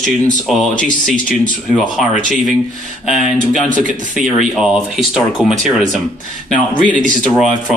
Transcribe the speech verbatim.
students or G C S E students who are higher achieving, and we're going to look at the theory of historical materialism. Now, really, this is derived from